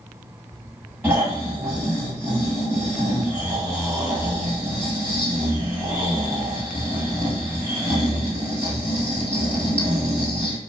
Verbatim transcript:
(no speech)